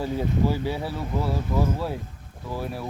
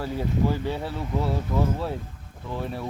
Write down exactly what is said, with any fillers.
કોઈ બેહેલું ઢોર હોય તો એને